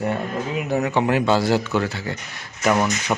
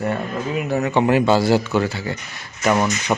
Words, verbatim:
বিভিন্ন ধরনের কোম্পানি বাজারজাত করে থাকে, তেমন সব